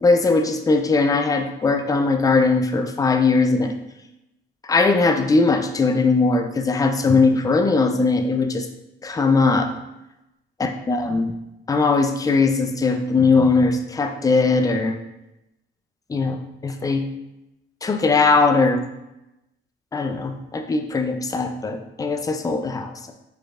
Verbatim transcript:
like I said, we just moved here and I had worked on my garden for five years and it, I didn't have to do much to it anymore because it had so many perennials in it, it would just come up. And um, I'm always curious as to if the new owners kept it or, you know, if they took it out or, I don't know. I'd be pretty upset, but I guess I sold the house.